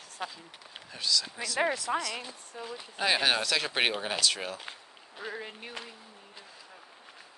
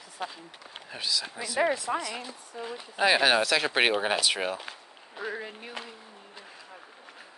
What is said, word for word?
There's a sign. There's a sign. I mean, there are signs, so we can see. I, I know, it's actually a pretty organized trail. Renewing native habitat.